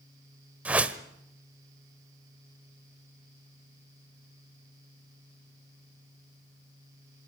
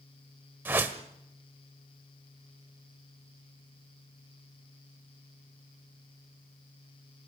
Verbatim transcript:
(no speech)